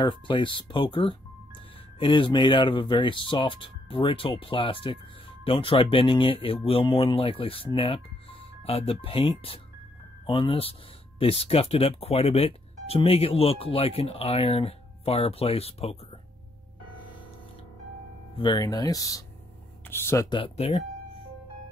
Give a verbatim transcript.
fireplace poker. It is made out of a very soft, brittle plastic. Don't try bending it. It will more than likely snap. Uh, the paint on this, they scuffed it up quite a bit to make it look like an iron fireplace poker. Very nice. Set that there.